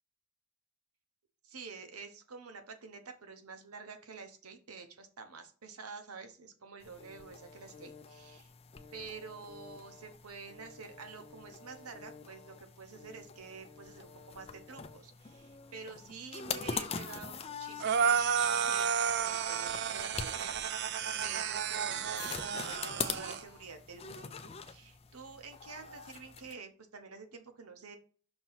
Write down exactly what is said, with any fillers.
Sí, e- es como una patineta, pero es más larga que la skate, de hecho hasta más pesada, ¿sabes? Es como el doble de gruesa que la skate, pero se pueden hacer, a lo como es más larga, pues lo que puedes hacer es que puedes hacer un poco más de trucos, pero sí me he pegado muchísimo eh, con todo esto de, de trabajo con toda la seguridad del mundo. ¿Tú en qué andas, Irving? Que pues también hace tiempo que no sé.